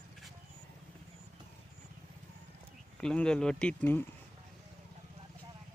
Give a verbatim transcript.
கிழங்கல் வெட்டிட்டு